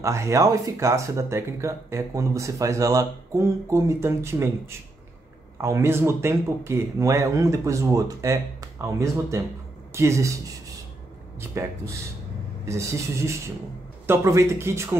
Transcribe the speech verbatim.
A real eficácia da técnica é quando você faz ela concomitantemente. Ao mesmo tempo que, não é um depois do outro, é ao mesmo tempo. Que exercícios de pectus, exercícios de estímulo. Então aproveita aqui e te